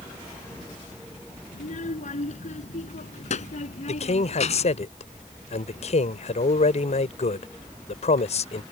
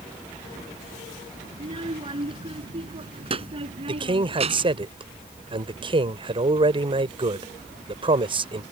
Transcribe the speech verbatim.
The king had said it, and the king had already made good the promise in